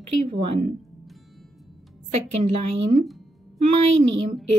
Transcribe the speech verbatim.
everyone. Second line, my name is